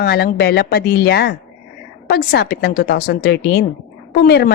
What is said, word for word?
pangalang Bella Padilla. Pagsapit ng two thousand thirteen, pumirma